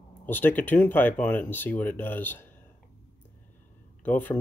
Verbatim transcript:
We'll stick a tune pipe on it and see what it does. Go from